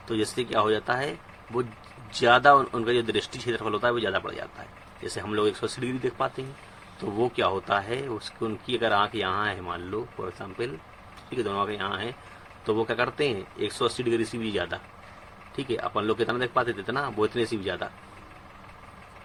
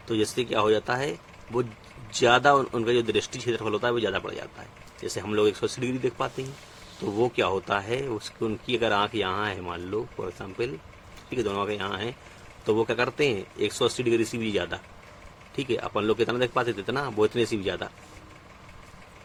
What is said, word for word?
तो जिससे क्या हो जाता है, वो ज़्यादा उन, उनका जो दृष्टि क्षेत्रफल होता है वो ज़्यादा बढ़ जाता है। जैसे हम लोग एक सौ अस्सी डिग्री देख पाते हैं, तो वो क्या होता है, उसकी उनकी अगर आँख यहाँ है मान लो फॉर एग्जाम्पल, ठीक है, दोनों आँखें यहाँ हैं, तो वो क्या करते हैं एक सौ अस्सी डिग्री से भी ज़्यादा, ठीक है, अपन लोग कितना देख पाते थे इतना, वो इतने से भी ज़्यादा